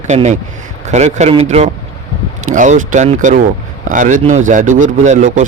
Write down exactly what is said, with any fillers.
કે નહીં। ખરેખર મિત્રો આવો સ્ટન્ટ કરવો આ રીતનો જાદુગર બધા લોકો